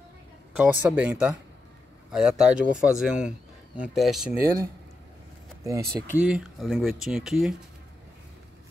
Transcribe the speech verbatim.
calça bem, tá? Aí à tarde eu vou fazer um, um teste nele. Tem esse aqui, a linguetinha aqui.